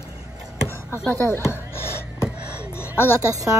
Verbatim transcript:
I got that. I got that sign.